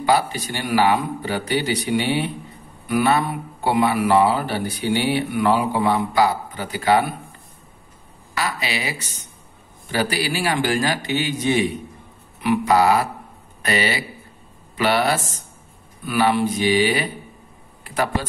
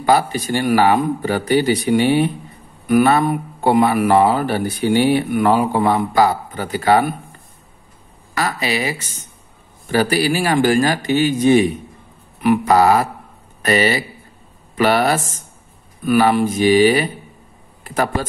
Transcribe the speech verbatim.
empat, di sini enam, berarti di sini enam koma nol dan di sini nol koma empat. Perhatikan A X berarti ini ngambilnya di Y, empat X plus enam Y kita buat